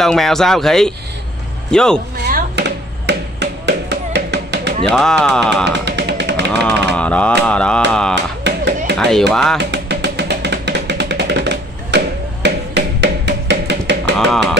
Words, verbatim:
Con mèo sao Khỉ? Vô. Đó. Đó, đó, đó. Hay quá. Đó.